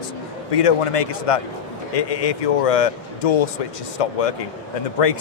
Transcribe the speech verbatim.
but you don't want to make it so that if your uh, door switches stop working and the brakes